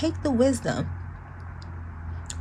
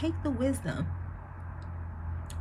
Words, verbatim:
take the wisdom